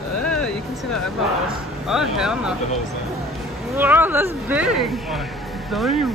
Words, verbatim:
Uh, you can see the eyeballs. Oh, hell no. Wow, that's big. Damn.